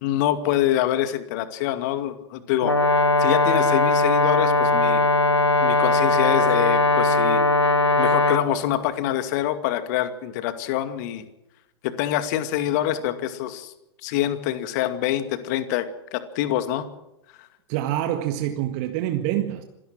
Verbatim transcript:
no puede haber esa interacción, ¿no? Digo, si ya tienes seis mil seguidores, pues mi, mi conciencia es de, pues si mejor creamos una página de cero para crear interacción y que tenga cien seguidores, pero que esos cien ten- sean veinte, treinta activos, ¿no? Claro, que se concreten en ventas.